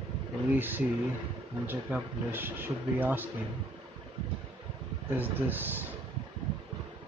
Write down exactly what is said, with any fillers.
we see and Jacob should be asking, is this